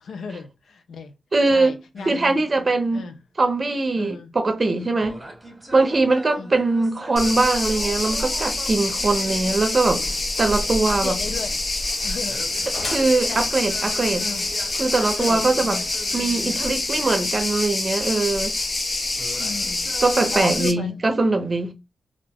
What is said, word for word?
เด็กคือใช่งั้นคือแทนที่จะเป็นเออซอมบี้เออปกติใช่ไหมOra chi บางทีมันก็ อืเป็นมคนบ้างอะไรเงี้ยแล้วมันก็กัดกินคนอะไรเงี้ยแล้วก็แบบแต่ละตัวเปแบบลี่ยนได้ด้วยเออคืออัปเกรดอัปเกรดเออคือแต่ละตัวก็จะแบบมีอิทธิฤทธิ์ไม่เหมือนกันอะไรเงี้ยเอออืมก็แปลกๆดีก็สนุกดี